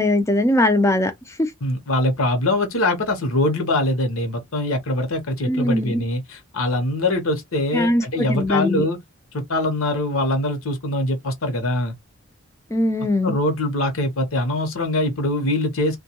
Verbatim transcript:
అయితదని వాళ్ళ బాధ. హ్మ్. వాళ్ళకి ప్రాబ్లమ్ అవ్వచ్చు. లేకపోతే అసలు రోడ్లు బాలేదండి. మొత్తం ఎక్కడ పడితే అక్కడ చెట్లు హ్మ్. పడిపోయినియి. ఆళ్ళందరూ ఇటొస్తే అంటే ట్రాన్స్‌పోర్ట్ ఎవరికాళ్ళు ఇబ్బంది. చుట్టాలున్నారు. వాళ్ళందరూ చూసుకుందాం అని చెప్పి వస్తారు కదా! హ్మ్. మొత్తం హ్మ్. రోడ్లు బ్లాక్ అయిపోతే అనవసరంగా ఇప్పుడు వీళ్ళు చేసి